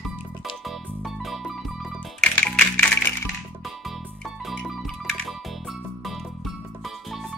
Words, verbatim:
(no speech)